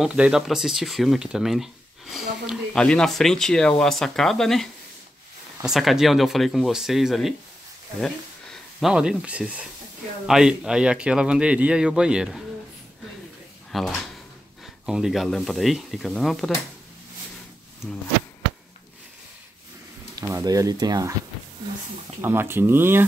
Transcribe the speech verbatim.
Bom que daí dá pra assistir filme aqui também, né? Ali na frente é a sacada, né? A sacadinha onde eu falei com vocês ali. É. Não, ali não precisa. Aí, aí aqui é a lavanderia e o banheiro. Olha lá. Vamos ligar a lâmpada aí. Liga a lâmpada. Olha lá. Olha lá, daí ali tem a, a maquininha.